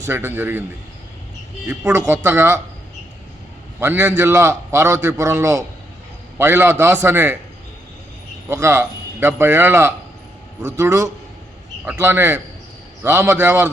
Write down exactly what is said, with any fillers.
చేయడం జరిగింది. ఇప్పుడు కొత్తగా మన్యం జిల్లా పార్వతీపురంలో పైలా దాస్ అనే ఒక డెబ్బై ఏళ్ల వృద్ధుడు, అట్లానే రామదేవర్